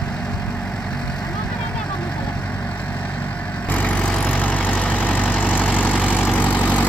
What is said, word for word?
(no speech)